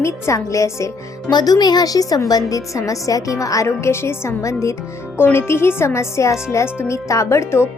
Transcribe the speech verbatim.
चांगले असेल. मधुमेहाशी संबंधित समस्या किंवा आरोग्याशी संबंधित कोणतीही समस्या असल्यास तुम्ही ताबडतोब